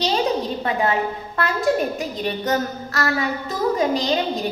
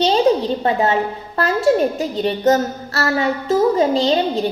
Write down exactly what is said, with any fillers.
கேது இருப்பதால் பஞ்சமெத்து இருக்கும், ஆனால் தூங்க நேரம் இருக்கும்.